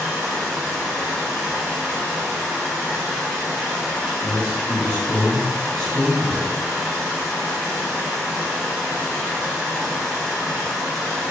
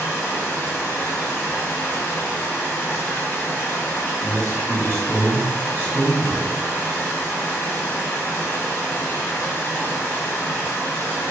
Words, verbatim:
Let's do the scroll, scroll tool.